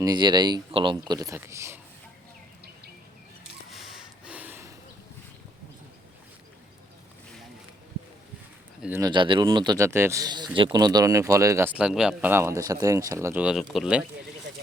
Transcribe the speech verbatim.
নিজেরাই কলম করে থাকি। এই জন্য যাদের উন্নত জাতের যে কোনো ধরনের ফলের গাছ লাগবে আপনারা আমাদের সাথে ইনশাল্লাহ যোগাযোগ করলে